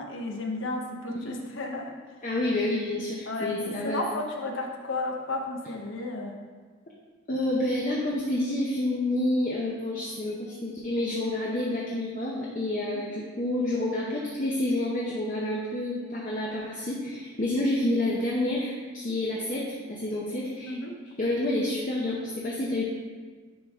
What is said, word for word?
Et j'aime bien ces plot twists. Ah oui, bah oui, bien sûr, Ouais. c'est c'est la Sinon, base. toi, tu regardes quoi, quoi comme série euh Euh, ben là, comme je t'ai dit, j'ai fini, euh, bon, je sais même pas si c'était, mais je regardais Black Mirror et euh, du coup, je regarde pas toutes les saisons, en fait, je regarde un peu par là, par-ci. Mais sinon, j'ai fini la dernière, qui est la sept la saison sept. Mhm. Et honnêtement, elle est super bien. Je sais pas si t'as eu.